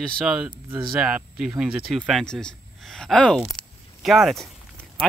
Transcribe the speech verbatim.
Just saw the zap between the two fences. Oh, got it.